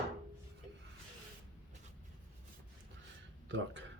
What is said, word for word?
Так,